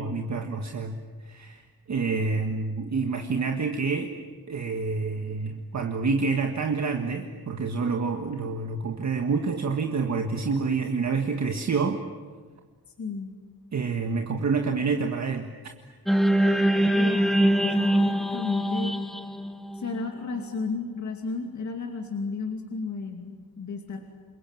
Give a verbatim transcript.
mi perro. O sea, eh, imagínate que eh, cuando vi que era tan grande, porque yo lo, lo, lo compré de muy cachorrito, de cuarenta y cinco días, y una vez que creció, sí. eh, me compré una camioneta para él. O sea, era razón, razón, era la razón, digamos, como de, de estar